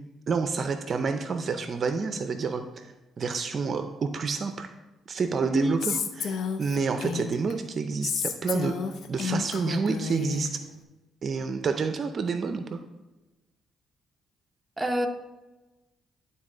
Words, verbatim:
Là, on s'arrête qu'à Minecraft version vanilla, ça veut dire, heu, version, heu, au plus simple, fait par le Need développeur. stealth Mais en fait, il y a des and modes qui existent, il y a plein de stealth de and façons de jouer qui existent collaborate. et hem, tu déjà fait un peu des mods ou pas? Heu